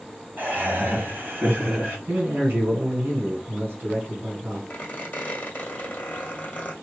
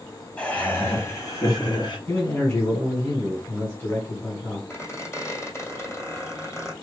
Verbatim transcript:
Human energy will only hinder unless directed by God.